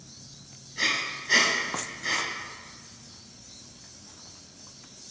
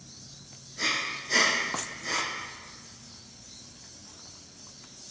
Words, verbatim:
(no speech)